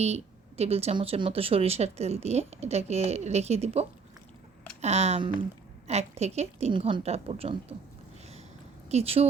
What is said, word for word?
Table চামচের মতো সরিষার তেল দিয়ে এটাকে রেখে দিব এক থেকে তিন ঘন্টা পর্যন্ত। কিছু